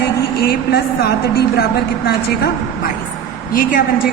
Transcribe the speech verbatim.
ए plus सात D बराबर कितना आ जाएगा बाईस। ये क्या बन जाएगा